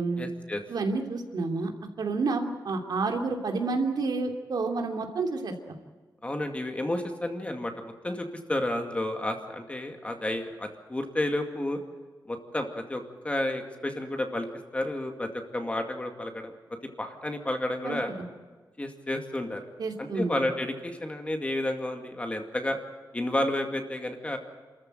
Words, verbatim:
Yes. Yes. ఇవన్నీ చూస్తున్నామా, అక్కడున్న ఆహ్, ఆరుగురు, పది మందితో మనం మొత్తం చూసేస్తాం. అవునండి. ఇవి ఎమోషన్స్ అన్నీ అన్నమాట. మొత్తం చూపిస్తారు అందులో. ఆస్ అంటే అదై అది పూర్తయ్యేలోపు మొత్తం ప్రతి ఒక్క ఎక్స్‌ప్రెషన్ కూడా పలికిస్తారు. ప్రతి ఒక్క మాట కూడా పలకడం, ప్రతి పాటని పలకడం కూడా పలకడం చేస్ చేస్తూ ఉంటారు. చేస్తూ అంటే వాళ్ళ ఉంటారు. డెడికేషన్ అనేది ఏ విధంగా ఉంది? వాళ్ళు ఎంతగా ఇన్వాల్వ్ అయిపోతే గనక